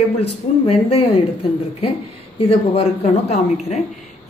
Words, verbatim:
Table spoon வெந்தயம் எடுத்துட்டு இருக்கேன். இதை இப்போ வறுக்கணும், காமிக்கிறேன்.